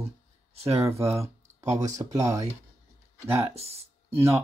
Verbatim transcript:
server power supply that's not